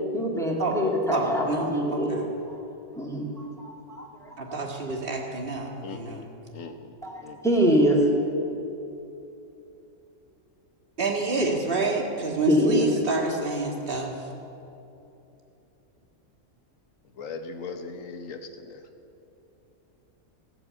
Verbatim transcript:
You being oh, oh, oh, mm-hmm, okay. Mm-hmm. I thought she was acting up, you know. He is. And he is, right? Because when Sleeve starts saying stuff. Glad you wasn't here yesterday.